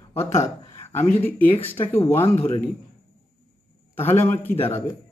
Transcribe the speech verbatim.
অর্থাৎ আমি যদি এক্সটাকে ওয়ান ধরে নিই তাহলে আমার কি দাঁড়াবে,